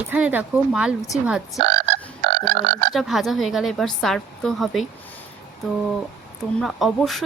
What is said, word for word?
এখানে দেখো মা লুচি ভাজছে, তো লুচিটা ভাজা হয়ে গেলে এবার সার্ভ তো হবেই। তো তোমরা অবশ্যই